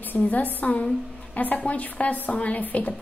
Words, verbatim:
Vicinização. Essa quantificação ela é feita